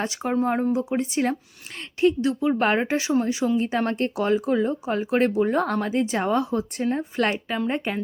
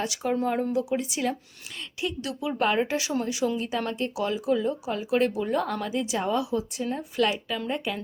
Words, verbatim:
কাজকর্ম আরম্ভ করেছিলাম। ঠিক দুপুর বারোটার সময় সঙ্গীত আমাকে কল করলো, কল করে বলল আমাদের যাওয়া হচ্ছে না, ফ্লাইটটা আমরা ক্যান্সেল